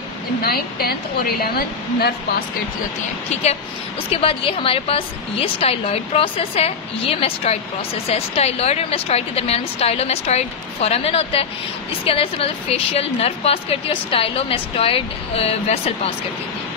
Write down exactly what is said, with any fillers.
Ninth tenth और eleventh nerve basket होती हैं, ठीक है। उसके बाद ये हमारे पास ये स्टाइलॉइड प्रोसेस है, ये मेस्टॉइड प्रोसेस है। स्टाइलॉइड और मेस्टॉइड के दरमियान में स्टाइलोमेस्टॉइड फोरामेन होता है, इसके अंदर से मतलब फेशियल नर्व पास करती है और स्टाइलोमेस्टॉइड वेसल पास करती है।